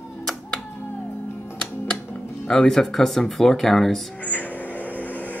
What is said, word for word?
I at least have custom floor counters.